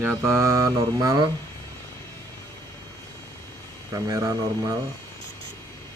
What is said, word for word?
Ternyata normal, kamera normal.